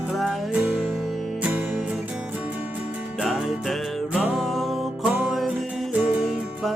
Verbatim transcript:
ไกลได้แต่รอคอย